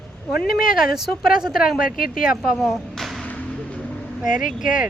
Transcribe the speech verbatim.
ஒன்றுமே ஆகாது. சூப்பராக சுற்றுறாங்க பாரு கீர்த்தி அப்பாவும். Very good.